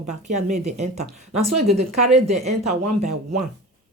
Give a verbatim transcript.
backyard make they enter. Now so they dey carry they enter one by one.